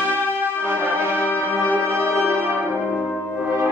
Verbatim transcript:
(no speech)